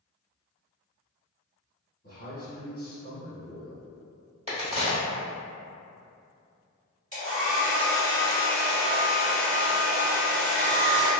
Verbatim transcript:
The high-speed stomach boil.